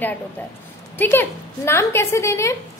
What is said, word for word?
Add होता है। ठीक है, नाम कैसे देने हैं,